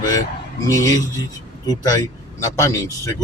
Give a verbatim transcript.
nie jeździć tutaj na pamięć, szczególnie